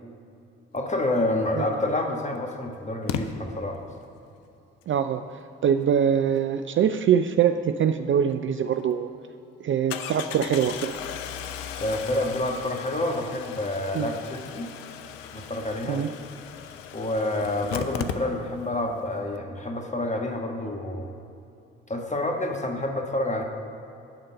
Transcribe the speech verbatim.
اكتر اكتر لاعب مساهم اصلا في الدوري الانجليزي كان صلاح أصلاً. اه طيب، آه، شايف في فرق ايه تاني في الدوري الانجليزي برضو آه، بتلعب كوره حلوه كده؟ آه، فرقة بتلعب كورة حلوة، بحب آه، لعب مم. تشيلسي، بتفرج عليهم. مم. وبرضه من الفرق اللي بحب ألعب آه، يعني بحب أتفرج عليها برضه. تستغربني بس أنا بحب أتفرج عليها.